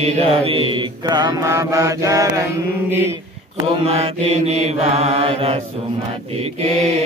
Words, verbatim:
विक्रम बजरंगी सुमति निवार सुमति के